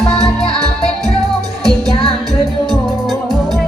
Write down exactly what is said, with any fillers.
บ้านอย่าเป็นโรคไอ้ยามเธอดู